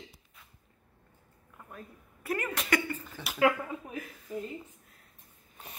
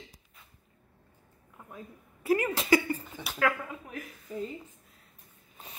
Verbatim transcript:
Like, can you get the camera on my face?